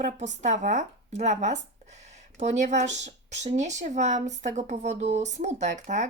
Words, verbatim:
dobra postawa dla Was, ponieważ przyniesie Wam z tego powodu smutek, tak?